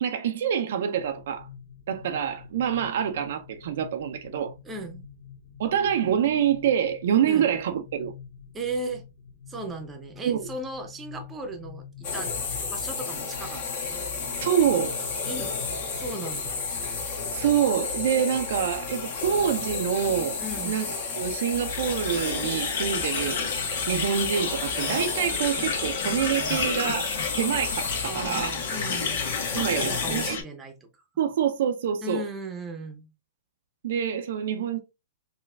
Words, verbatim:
なんかいちねん被ってたとかだったら、まあまああるかなっていう感じだと思うんだけど、うん。お互いごねんいてよねんぐらい被ってるの。ええー、そうなんだね。え、そのシンガポールのいた場所とかも近かったの？そう。え、そうなんだ。そうで、なんかやっぱ当時の、うん、なんかシンガポールに住んでる日本人とかって大体こう結構コミュニティが狭いかったから、うん、今よりかもしれないとか。そうそうそうそうそう。うん、で、その日本